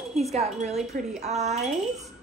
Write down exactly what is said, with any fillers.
He's got really pretty eyes.